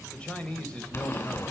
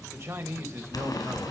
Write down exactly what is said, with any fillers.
The Chinese is no help.